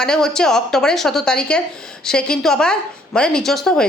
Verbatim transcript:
মানে হচ্ছে অক্টোবরের সতেরো তারিখে সে কিন্তু আবার মানে নিচস্থ হয়ে